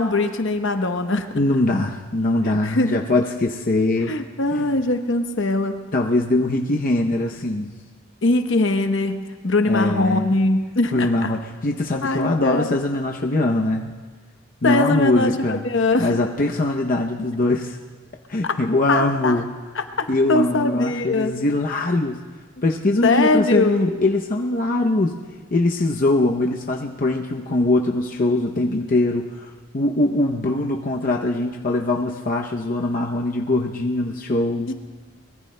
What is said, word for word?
Britney e Madonna. Não dá, não dá. Já pode esquecer. Ai, já cancela. Talvez dê um Rick Renner, assim. Rick Renner, Bruno Marrone. Bruno Marrone. Gente, sabe Ai, que eu adoro César Menotti e Fabiano, né? Não César a música, mas a personalidade dos dois. Eu amo. Eu não amo. Sabia. Eles hilários. Pesquisa o eles são hilários. Eles se zoam, eles fazem prank um com o outro nos shows o tempo inteiro. O, o, o Bruno contrata a gente pra levar umas faixas zoando Marrone de gordinho no show.